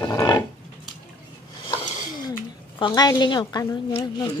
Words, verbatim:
Có ngay lên nhỏ cano nha.